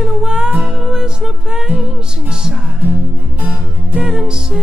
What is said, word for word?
In a while with no pains inside, didn't see